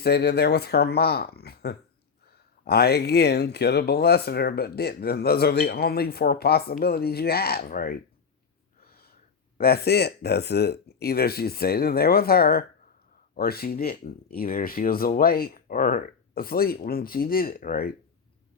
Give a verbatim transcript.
stayed there with her mom. I, again, could have molested her, but didn't. And those are the only four possibilities you have, right? That's it. That's it. Either she stayed in there with her, or she didn't. Either she was awake or asleep when she did it, right?